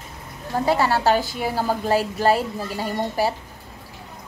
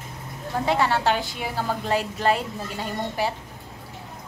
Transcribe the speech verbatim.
Mantay ka ng tarsier nga mag-glide-glide nga ginahimong pet.